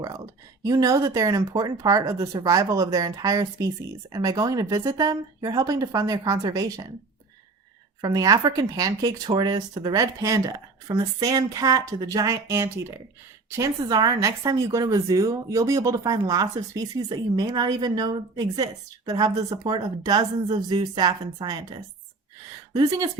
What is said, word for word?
world. You know that they're an important part of the survival of their entire species, and by going to visit them, you're helping to fund their conservation. From the African pancake tortoise to the red panda, from the sand cat to the giant anteater, chances are next time you go to a zoo, you'll be able to find lots of species that you may not even know exist, that have the support of dozens of zoo staff and scientists. Losing a species